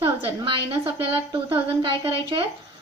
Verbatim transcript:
thousand minus आपल्याला two thousand काय करायचे आहेत,